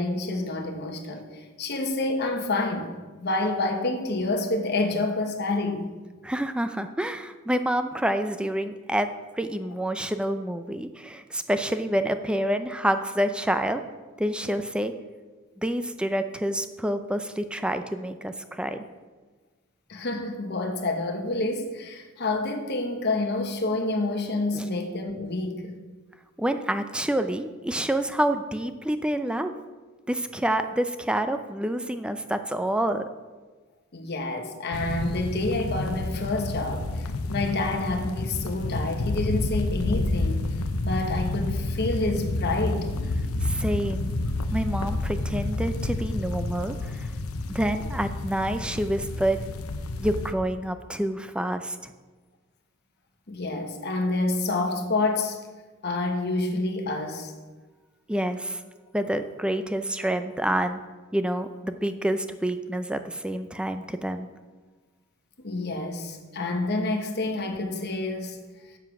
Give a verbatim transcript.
She's not emotional. She'll say, I'm fine, while wiping tears with the edge of her sari. My mom cries during every emotional movie, especially when a parent hugs their child. Then she'll say, these directors purposely try to make us cry. What's adorable is how they think, uh, you know, showing emotions make them weak. When actually it shows how deeply they love. This scared, they're scared of losing us, that's all. Yes, and the day I got my first job, my dad hugged me so tight. He didn't say anything, but I could feel his pride. Same. My mom pretended to be normal. Then at night she whispered, you're growing up too fast. Yes, and their soft spots are usually us. Yes, with the greatest strength and, you know, the biggest weakness at the same time to them. Yes, and the next thing I could say is